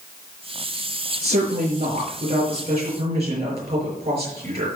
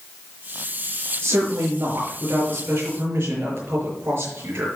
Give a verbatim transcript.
Certainly not without the special permission of the public prosecutor.